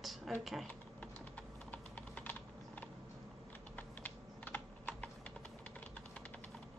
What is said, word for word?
Okay.